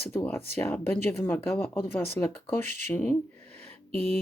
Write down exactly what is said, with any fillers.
sytuacja będzie wymagała od Was lekkości i